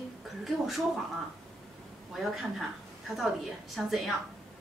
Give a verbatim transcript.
可是跟我说谎了，我要看看他到底想怎样。